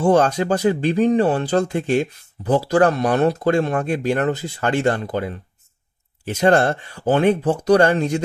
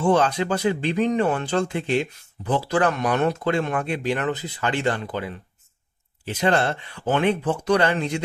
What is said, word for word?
ও আশেপাশের বিভিন্ন অঞ্চল থেকে ভক্তরা মানত করে মাকে বেনারসি শাড়ি দান করেন। এছাড়া অনেক ভক্তরা নিজেদের